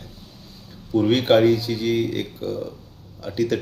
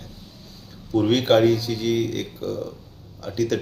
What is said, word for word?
पूर्वी काळीची जी एक अटीतटी